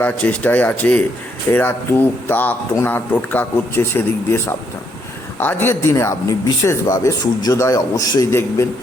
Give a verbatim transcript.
চেষ্টায় আছে, এরা তুক তাক টোনা টোটকা করছে, সেদিক দিয়ে সাবধান। আজকের দিনে আপনি বিশেষভাবে সূর্যোদয় অবশ্যই দেখবেন।